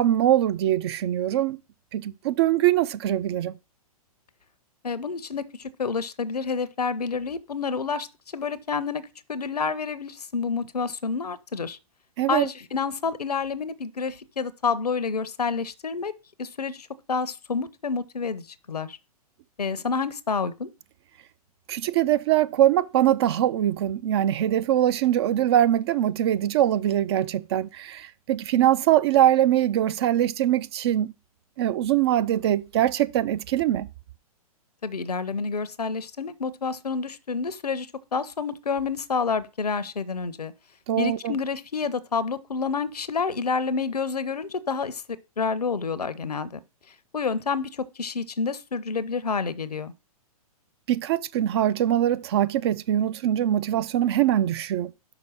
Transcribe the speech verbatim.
Ne olur diye düşünüyorum. Peki bu döngüyü nasıl kırabilirim? Eee, bunun için de küçük ve ulaşılabilir hedefler belirleyip bunlara ulaştıkça böyle kendine küçük ödüller verebilirsin. Bu motivasyonunu artırır. Evet, Ayrıca finansal ilerlemeni bir grafik ya da tablo ile görselleştirmek e, süreci çok daha somut ve motive edici kılar. Eee, sana hangisi daha uygun? küçük hedefler koymak bana daha uygun. Yani hedefe ulaşınca ödül vermek de motive edici olabilir gerçekten. Peki finansal ilerlemeyi görselleştirmek için, eee, uzun vadede gerçekten etkili mi? Tabii ilerlemeni görselleştirmek motivasyonun düştüğünde süreci çok daha somut görmeni sağlar bir kere her şeyden önce. Birikim Doğru. grafiği ya da tablo kullanan kişiler ilerlemeyi gözle görünce daha istikrarlı oluyorlar genelde. Bu yöntem birçok kişi için de sürdürülebilir hale geliyor. Birkaç gün harcamaları takip etmeyi unutunca motivasyonum hemen düşüyor.